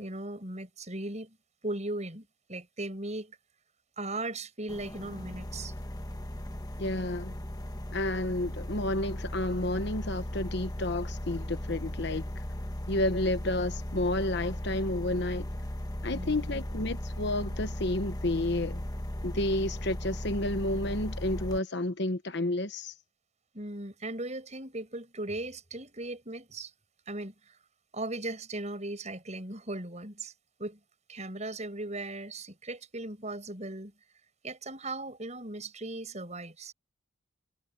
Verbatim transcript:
you know myths really pull you in. Like they make hours feel like you know minutes. Yeah. And mornings, uh, mornings after deep talks feel different. Like you have lived a small lifetime overnight. I think like myths work the same way. They stretch a single moment into a something timeless. Mm, and do you think people today still create myths? I mean, or we just you know recycling old ones with cameras everywhere, secrets feel impossible, yet somehow you know mystery survives.